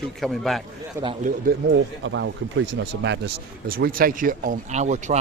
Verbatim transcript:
Keep coming back for that little bit more of our Complete a Nut of Madness as we take you on our travel.